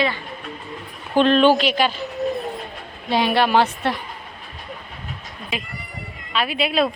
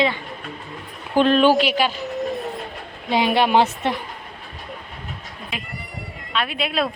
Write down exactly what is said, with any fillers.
full look एक लहंगा मस्त આવી દેખ લો